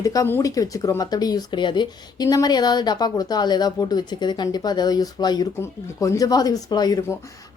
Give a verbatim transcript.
இதுக்காக மூடிக்க வச்சுக்கிறோம், மற்றபடி யூஸ் கிடையாது. இந்த மாதிரி ஏதாவது டப்பா கொடுத்தா அதில் ஏதாவது போட்டு வச்சுக்கிறது கண்டிப்பாக அது ஏதாவது யூஸ்ஃபுல்லாக இருக்கும், கொஞ்சமாவது யூஸ்ஃபுல்லாக இருக்கும்.